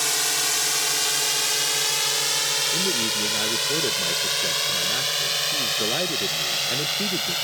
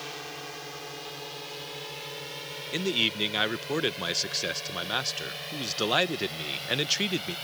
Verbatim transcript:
In the evening I reported my success to my master, who was delighted in me and entreated me